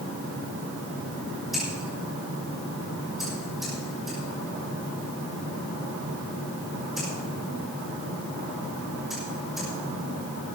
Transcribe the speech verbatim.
(no speech)